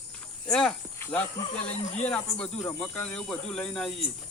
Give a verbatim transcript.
એ લાખ રૂપિયા લઈને જઈએ ને આપણે બધું રમકડા એવું બધું લઈને આવીએ.